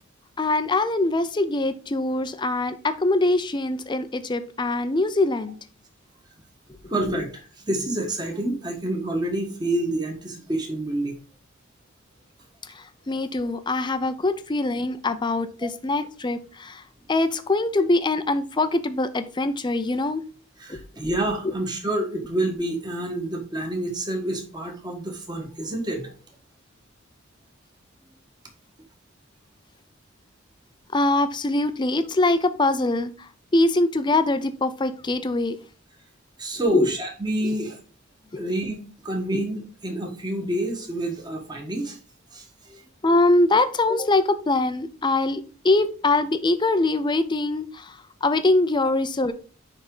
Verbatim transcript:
And I'll investigate tours and accommodations in Egypt and New Zealand. Perfect. This is exciting. I can already feel the anticipation building. Me too. I have a good feeling about this next trip. It's going to be an unforgettable adventure, you know. Yeah, I'm sure it will be, and the planning itself is part of the fun, isn't it? Uh, absolutely. It's like a puzzle, piecing together the perfect getaway. So, shall we reconvene in a few days with our findings? Um, that sounds like a plan. I'll e- I'll be eagerly waiting, awaiting your research.